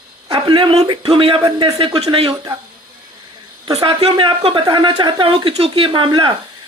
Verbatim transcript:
अपने मुंह मिट्ठू मियाँ बनने से कुछ नहीं होता। तो साथियों, मैं आपको बताना चाहता हूँ कि चूंकि ये मामला